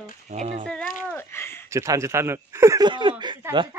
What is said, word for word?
Em từ từ đâu. Chưa than chưa than nữa. Ờ, chưa than chưa than.